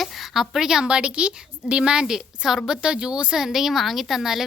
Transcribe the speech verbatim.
അപ്പോഴേക്കും അമ്പാടിക്ക് ഡിമാൻഡ് സർബത്തോ ജ്യൂസോ എന്തെങ്കിലും വാങ്ങി തന്നാലേ